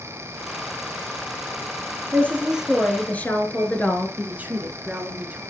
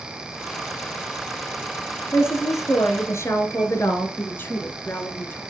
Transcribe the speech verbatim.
Places destroyed, the shell pulled the doll. He retreated, growling neutral.